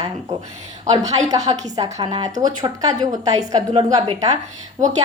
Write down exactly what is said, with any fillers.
हमको और भाई का हक हिस्सा खाना है। तो वो छोटका जो होता है इसका दुलरुआ बेटा वो क्या